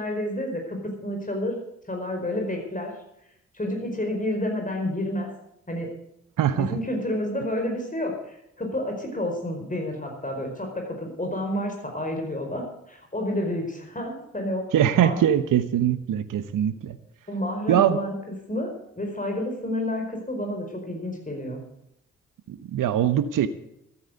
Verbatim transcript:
izleriz ya, kapısını çalır, çalar böyle bekler. Çocuk içeri gir demeden girmez. Hani bizim kültürümüzde böyle bir şey yok. Kapı açık olsun denir hatta, böyle çatla kapı. Odan varsa ayrı bir oda. O bile büyük şans. Hani o Ke- ma- ke- Kesinlikle, kesinlikle. o mahrem Ya olan kısmı ve saygılı sınırlar kısmı bana da çok ilginç geliyor. ya oldukça